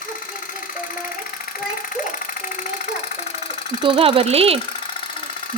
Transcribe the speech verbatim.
तू घाबरली?